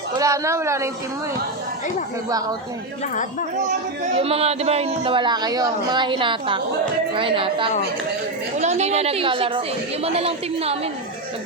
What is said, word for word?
Wala na, wala na yung team mo eh. Ay, bakit? Nag-walkout na eh. Lahat? Bakit? Yung mga, di ba, nawala kayo? Mga hinatak. Mga hinatak. Wala na yung team six eh. Yung na lang team namin eh.